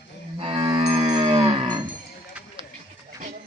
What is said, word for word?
(no speech)